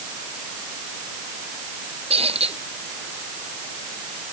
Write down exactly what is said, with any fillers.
(no speech)